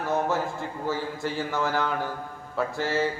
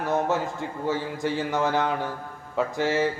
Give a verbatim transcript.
നോമ്പനുഷ്ഠിക്കുകയും ചെയ്യുന്നവനാണ്. പക്ഷേ